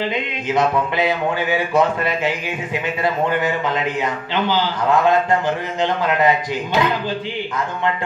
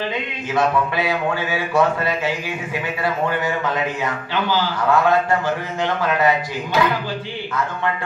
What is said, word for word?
இவ பொம்பளைய மூணு பேரு கோசல கைகேசி சிமித்திர மூணு பேரும் மலடியா. அவ வளர்த்த மிருகங்களும் மலடாச்சு. அது மட்டும்